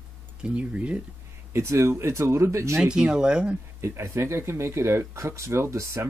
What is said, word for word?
Can you read it? It's a it's a little bit shaky. nineteen eleven? It, I think I can make it out. Cooksville, December.